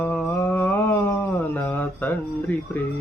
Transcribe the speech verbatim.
నా తండ్రి ప్రేమ